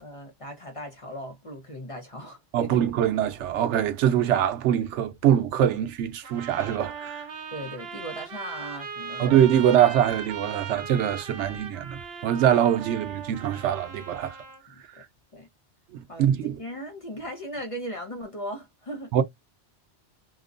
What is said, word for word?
呃打卡大桥咯，布鲁克林大桥。哦，布鲁克林大桥，OK，蜘蛛侠布林克布鲁克林区蜘蛛侠是吧？对对，帝国大厦啊什么的。哦，对，帝国大厦还有帝国大厦，这个是蛮经典的。我是在老友记里面经常刷到帝国大厦。对，好，今天挺开心的，跟你聊那么多。我